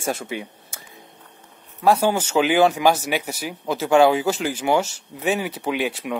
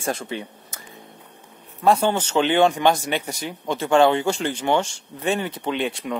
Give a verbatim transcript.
θα σου πει. Μάθαμε όμως στο σχολείο, αν θυμάσαι την έκθεση, ότι ο παραγωγικός συλλογισμός δεν είναι και πολύ έξυπνος